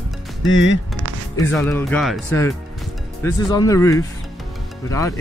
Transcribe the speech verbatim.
Here is our little guy. So this is on the roof without